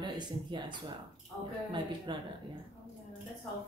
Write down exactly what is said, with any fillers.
is in here as well. Okay. My big brother, yeah. Oh, yeah. That's how